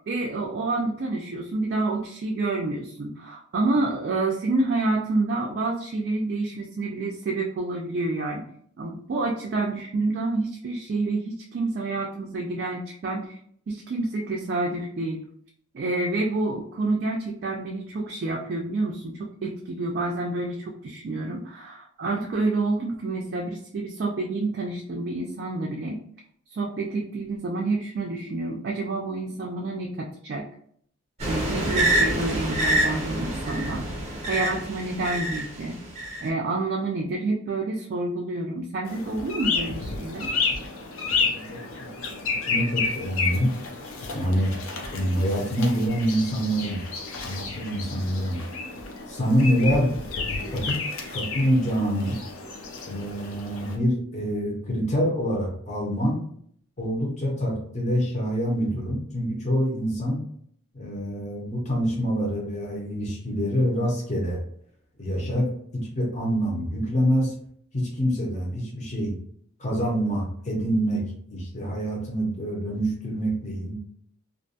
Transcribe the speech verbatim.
ve o o anda tanışıyorsun, bir daha o kişiyi görmüyorsun. Ama e, senin hayatında bazı şeylerin değişmesine bile sebep olabiliyor yani. Ama bu açıdan düşündüğümde ama hiçbir şey ve hiç kimse hayatımıza giren çıkan hiç kimse tesadüf değil. E, ve bu konu gerçekten beni çok şey yapıyor biliyor musun? Çok etkiliyor. Bazen böyle çok düşünüyorum. Artık öyle oldum ki mesela birisiyle bir sohbet, yeni tanıştığım bir insanla bile sohbet ettiğim zaman hep şunu düşünüyorum. Acaba bu insan bana ne katacak? Hani ne gibi bir şey öğreneceğim ben bu insandan? Hayatıma neden girdi? Ee, anlamı nedir? Hep böyle sorguluyorum. Sende de oluyor mu böyle şeyler? Şunu çok önemli. Yani e, hayatıma giren insanların, hayatın insanların sana neler katıp katmayacağını e, bir e, kriter olarak alman oldukça takdire şayan bir durum. Çünkü çoğu insan e, bu tanışmaları veya ilişkileri rastgele yaşar. Hiçbir anlam yüklemez. Hiç kimseden hiçbir şey kazanmak, edinmek, işte hayatını dönüştürmekle